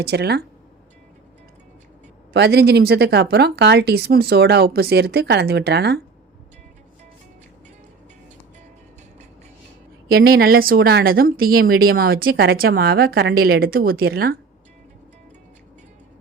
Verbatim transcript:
வச்சிடலாம். பதினஞ்சு நிமிஷத்துக்கு அப்புறம் கால் டீஸ்பூன் சோடா உப்பு சேர்த்து கலந்து விட்டுறலாம். எண்ணெய் நல்லா சூடானதும் தீயை மீடியமாக வச்சு கரைச்ச மாவை கரண்டியில் எடுத்து ஊற்றிடலாம்.